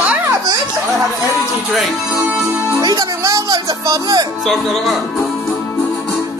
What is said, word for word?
I haven't. I had an energy drink. You got me well loads of fun, look. So I've got it out.